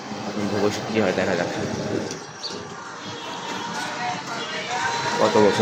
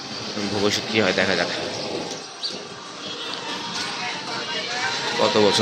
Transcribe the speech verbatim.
ভবিষ্যৎ কী হয় দেখা যাক। কত বছর